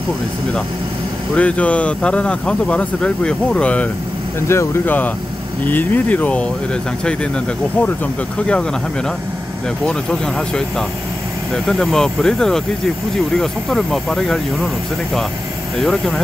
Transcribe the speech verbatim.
부분이 있습니다. 우리 저 다른 카운터 바런스 밸브의 홀을 현재 우리가 이 밀리미터로 이렇게 장착이 되어 있는데 그 홀을 좀 더 크게 하거나 하면은 네, 그거는 조정을 할 수 있다. 네, 근데 뭐 브레이드가 굳이, 굳이 우리가 속도를 뭐 빠르게 할 이유는 없으니까 네, 이렇게만